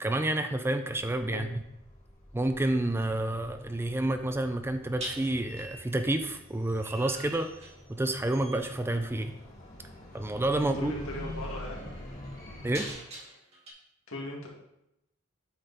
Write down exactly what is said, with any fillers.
كمان يعني احنا فاهم كشباب يعني ممكن آه، اللي يهمك مثلا مكان تبات فيه فيه تكييف وخلاص كده، وتصحى يومك بقى تشوف هتعمل فيه ايه. الموضوع ده طول موجود. اليوم تقريبا بره يعني. ايه؟ طول اليوم